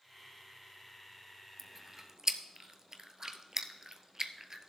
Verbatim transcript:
(no speech)